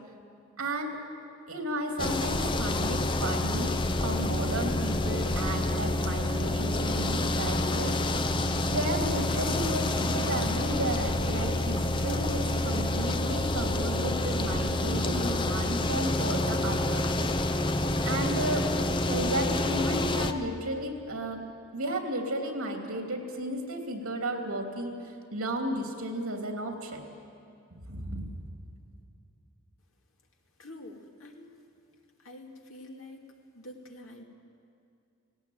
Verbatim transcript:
And you know, I sometimes find it funny how modern people act like minor instruments where everything familiar, yet history is completely forgotten by choosing one thing or the other. And uh, that humans have literally, uh, we have literally migrated since they figured out walking long distance as an option. True, and I feel like the climate